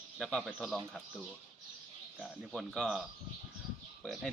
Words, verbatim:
แล้วก็ไปทดลองขับดูนิพนธ์ก็เปิดให้